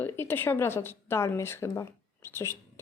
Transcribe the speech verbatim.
I to się obraca, to Dalmis chyba, coś